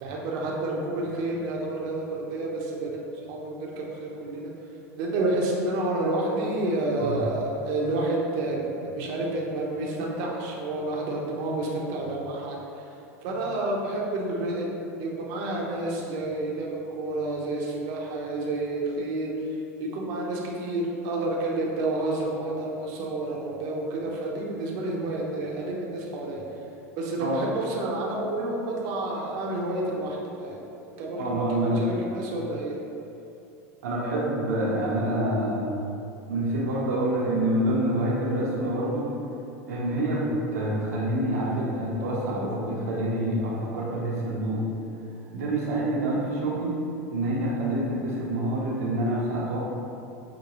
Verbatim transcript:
باحب أنا حتى لمّا أقوم الخيل يعتبر رياضة فردية بس بنبقى صحابي وبنركب خيل كلنا، لإن باحس إن أنا وأنا لوحدي آآ الواحد مش عارف ال ما بيستمتعش وهو لوحده قد ما هو بيستمتع لو مع حد، فأنا باحب ال إن يبقى معايا ناس زي لعب الكورة، زي السباحة، زي الخيل، يكون معايا ناس كتير أقدر أكلم ده وأهزر مع ده وأتصور أنا وده وكده، فدي بالنسبة لي هواية إن ألِم الناس حواليّا، بس لمّا أحب آه. أفصل عن العالم كله باطلع أعمل هواياتي لوحدي، فاهم؟ أنت برضه آه، بتحب تشارك أنا الناس والّا إيه؟ أنا باحب يعني أنا نسيت برضه أقول لك إن من ضمن هوايات الرسم برضه، إن هي بت بتخلّيني عارف أنت توسّع أفقي، تخلّيني أفكّر برّه الصندوق، ده بيساعدني كمان في شغلي، إن هي خلّتني أكتسب مهارة إن أنا مثلًا أطوّر